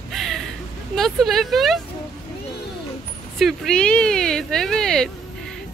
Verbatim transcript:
Nasıl Efe? Sürpriz. Sürpriz, evet.